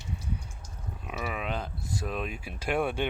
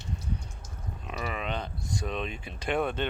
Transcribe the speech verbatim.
Alright, so you can tell I did